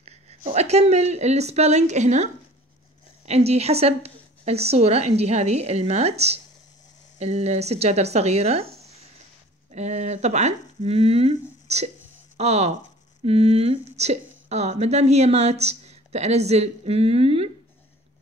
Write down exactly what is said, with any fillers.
وأكمل السبيلنج هنا عندي حسب الصورة. عندي هذه المات السجادة الصغيرة آه طبعا م ت آ م ت آ، مادام هي مات فأنزل م